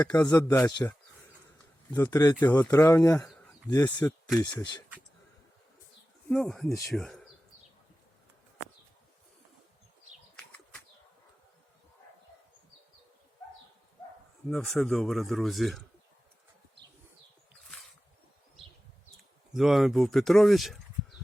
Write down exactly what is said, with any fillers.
Така задача. До третього травня десять тисяч. Ну, нічого. На все добре, друзі. З вами був Петрович.